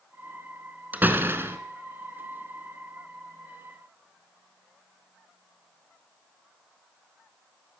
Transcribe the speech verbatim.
(no speech)